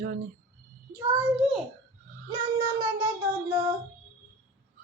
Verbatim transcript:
Johnny. Johnny. No, no, no, no, no, no.